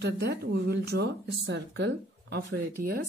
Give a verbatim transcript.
After that, we will draw a circle of radius